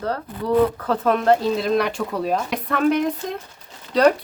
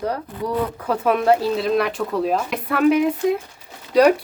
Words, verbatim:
Bu kotonda indirimler çok oluyor. Esen beresi dört